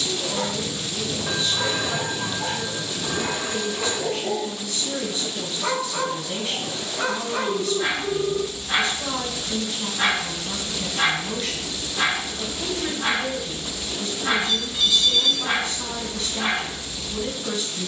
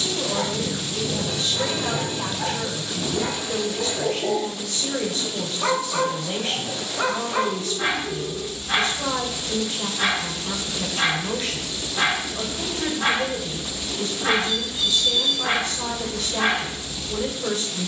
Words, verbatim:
or you know, straight out capture exactly all of the serious forces of civilization. Morally speaking, described in the chapter on architecture in motion, a painter's ability was presumed to stand by the side of the statue when it first